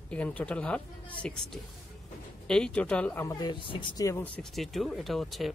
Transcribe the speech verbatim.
এখানে টোটাল হার সিক্সটি। এই টোটাল আমাদের সিক্সটি এবং সিক্সটি টু এটা হচ্ছে